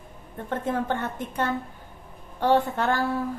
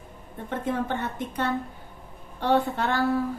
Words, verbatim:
seperti memperhatikan, oh sekarang